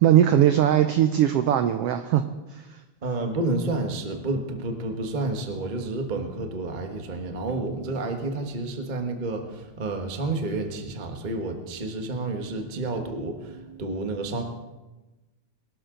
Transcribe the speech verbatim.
那你肯定是 I T 技术大牛呀。呃，不能算是，不不不不不算是，我就只是本科读了 I T 专业，然后我们这个 I T 它其实是在那个呃商学院旗下的，所以我其实相当于是既要读读那个商。